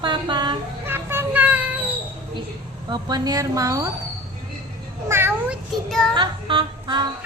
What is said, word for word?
Papa. Papa night. Open your mouth. Mouth. Ah, ah, ah.